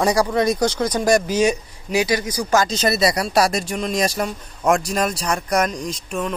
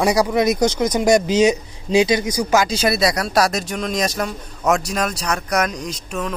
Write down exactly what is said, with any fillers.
অনেক আপনারা রিকোয়েস্ট করেছেন ভাই বিয়ে নেটের কিছু পাটি শাড়ি দেখান, তাদের জন্য নিয়ে আসলাম অরিজিনাল ঝাড়খান্ড স্টোন